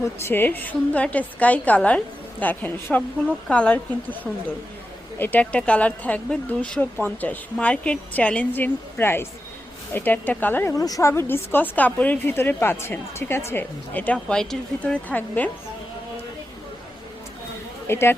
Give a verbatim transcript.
হচ্ছে সুন্দর একটা স্কাই কালার, দেখেন সবগুলো কালার কিন্তু সুন্দর। এটা একটা কালার থাকবে দুশো পঞ্চাশ, মার্কেট চ্যালেঞ্জিং প্রাইস। এটা একটা কালার, এগুলো সবই ডিসকস কাপড়ের ভিতরে পাচ্ছেন, ঠিক আছে। এটা হোয়াইটের ভিতরে থাকবে, এটা